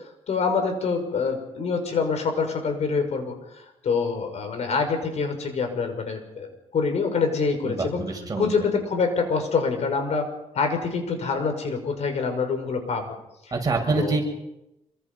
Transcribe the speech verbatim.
তো আমাদের তো আ নিয়ত ছিল আমরা সকাল, সকাল বের হয়ে পড়বো। তো আ মানে আগে থেকে হচ্ছে গিয়ে আপনার মানে আ করিনি। ওখানে যেয়েই করেছি বাহ! এবং বেশ খুঁজে চমৎকার। পেতে খুব একটা কষ্ট হয়নি। কারণ আমরা আগে থেকে একটু ধারণা ছিল কোথায় গেলে আমরা রুমগুলো পাবো। আচ্ছা তো আপনাদের যেই